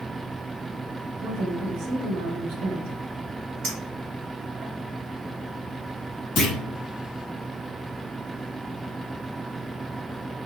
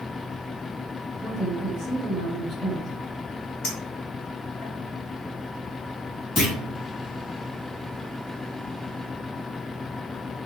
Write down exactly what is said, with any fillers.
Okay, I can see it now, there's good.